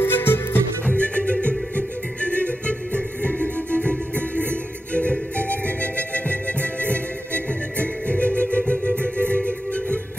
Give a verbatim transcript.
(no speech)